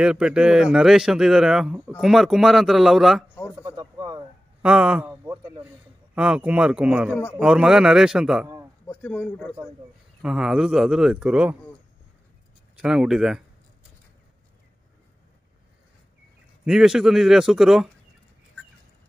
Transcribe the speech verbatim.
ಕೇರ್ಪೇಟೆ ನರೇಶ್ ಅಂತ ಇದ್ದಾರೆ. ಕುಮಾರ್ ಕುಮಾರ್ ಅಂತಾರಲ್ಲ ಅವರ? ಹಾಂ ಹಾಂ ಕುಮಾರ್ ಕುಮಾರ್ ಅವ್ರ ಮಗ ನರೇಶ್ ಅಂತ. ಹಾಂ ಹಾಂ ಅದ್ರದ್ದು ಅದ್ರದ್ದು ಐತ್ಕರು ಚೆನ್ನಾಗಿ ಹುಟ್ಟಿದೆ. ನೀವು ಎಷ್ಟಕ್ಕೆ ತಂದಿದ್ರಿ ಹಸುಕರು?